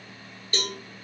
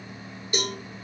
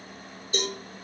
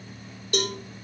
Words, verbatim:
(no speech)